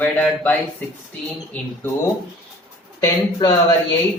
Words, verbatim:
divided by sixteen into ten power eight